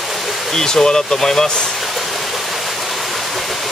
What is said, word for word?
いい生姜だと思います。